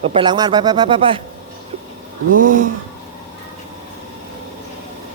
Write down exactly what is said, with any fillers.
ไปหลังม่านไปไปไปไปไป